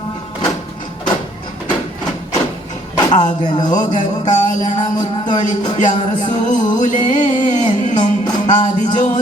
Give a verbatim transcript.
ആകലോക കാലണമുത്തൊളി യാ റസൂലേ എന്നും ആദിജോ